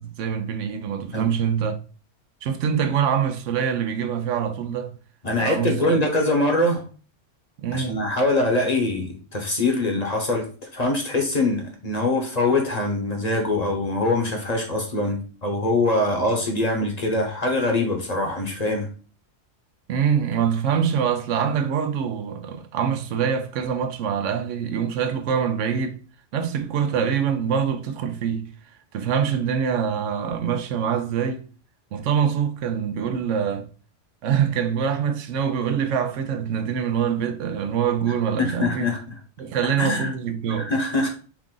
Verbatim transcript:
ازاي من بين ايده؟ ما تفهمش انت. شفت انت جوان عم السولية اللي بيجيبها فيه على طول ده؟ انا عدت عم الجون ده السولية. كذا مرة عشان امم. احاول الاقي تفسير للي حصل، تفهمش، تحس ان ان هو فوتها بمزاجه، او هو ما شافهاش اصلا، او هو قاصد يعمل كده. حاجة غريبة بصراحة، مش فاهم. امم ما تفهمش، اصل عندك برضو عم السولية في كذا ماتش مع الاهلي يقوم شايط له كورة من بعيد، نفس الكورة تقريبا برضو بتدخل فيه. تفهمش الدنيا ماشية معاه ازاي. مرتضى منصور كان بيقول كان بيقول احمد الشناوي بيقول لي في عفريتة بتناديني من ورا البيت، من ورا الجول ولا مش عارف ايه، خلاني ما صدتش الجول.